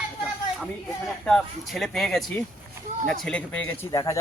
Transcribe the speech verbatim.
আমি এখানে একটা ছেলে পেয়ে গেছি না ছেলেকে পেয়ে গেছি দেখা